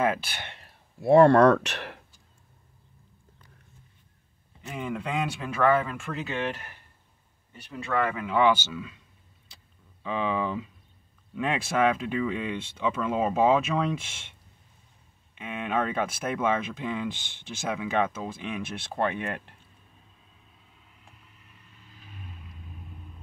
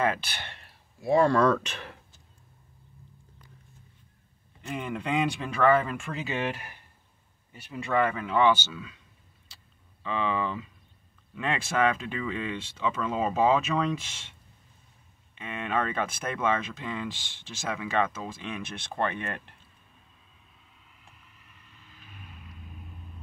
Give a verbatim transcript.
at Walmart, and the van's been driving pretty good. It's been driving awesome. Um, next I have to do is upper and lower ball joints, and I already got the stabilizer pins, just haven't got those in just quite yet.